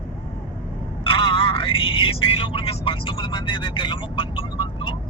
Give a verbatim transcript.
ఏపీలో కూడా మేము పంతొమ్మిది మంది ఏదైతే వెళ్ళామో పంతొమ్మిది మందిలో